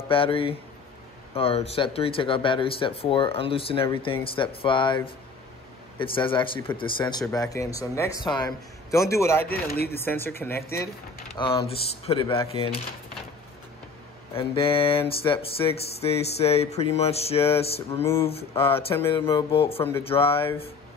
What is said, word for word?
battery, or step three, take out battery. Step four, unloosen everything. Step five, it says actually put the sensor back in. So next time, don't do what I did and leave the sensor connected. Um, just put it back in. And then step six, they say pretty much just remove uh, ten millimeter bolt from the drive.